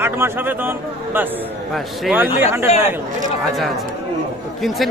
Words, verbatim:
আট মাস হবে তখন বাস বাস হান্ড্রেড হয়ে গেল। আচ্ছা আচ্ছা কিনছেন